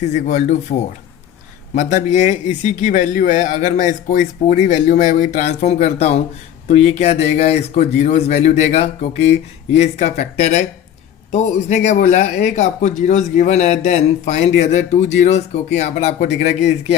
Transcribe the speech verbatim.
Is equal to four. मतलब ये इसी की वैल्यू है। अगर मैं इसको इस पूरी वैल्यू में वही ट्रांसफॉर्म करता हूँ तो ये क्या देगा, इसको जीरोज़ वैल्यू देगा क्योंकि ये इसका फैक्टर है। तो उसने क्या बोला, एक आपको जीरोज़ गिवन है, then find the other two zeros, क्योंकि यहाँ पर आपको दिख रहा है कि इसकी